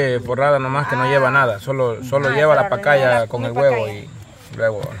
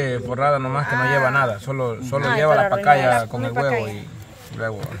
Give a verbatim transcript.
Forrada nomás que ah. no lleva nada, solo, solo ah, lleva la pacaya con el huevo y luego...